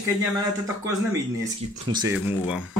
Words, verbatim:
egy emeletet, akkor az nem így néz ki húsz év múlva.